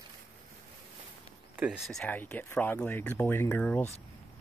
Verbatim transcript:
This is how you get frog legs, boys and girls.